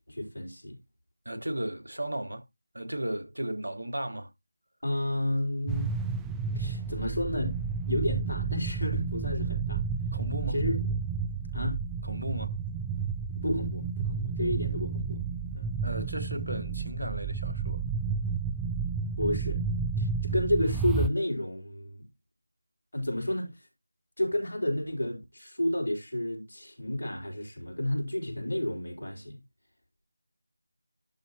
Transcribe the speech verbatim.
去分析。呃，这个烧脑吗？呃，这个这个脑洞大吗？嗯，怎么说呢？有点大，但是不算是很大。恐怖吗？其实啊，恐怖吗？不恐怖，不恐怖，这一点都不恐怖。嗯，呃，这是本情感类的小说。不是，这跟这个书的内容，啊，怎么说呢？就跟他的那个书到底是情感还是什么，跟他的具体的内容没关系。